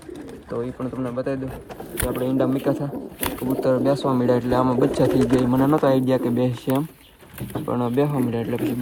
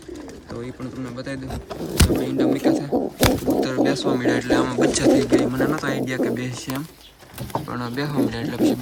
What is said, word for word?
તો એ પણ તમને બતાવી દઉં. આપણે ઈંડા મૂક્યા હતા, કબૂતર બેસવા મળ્યા એટલે આમાં બચ્ચા થઈ ગયા. મને નહોતો આઈડિયા કે બેસશે એમ, પણ બેસવા મળ્યા એટલે પછી